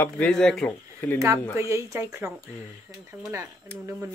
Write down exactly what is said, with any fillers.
กับเกยใจคล่องกับเกยใจคล่องทั้งหมดน่ะนูนึกมัน